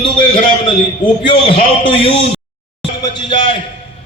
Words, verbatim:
કોઈ ખરાબ નથી. ઉપયોગ હાઉ ટુ યુઝ બચી જાય.